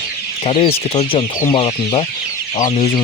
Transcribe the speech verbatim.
Корейский тоже жөн тукум багытында. Аны өзүңүз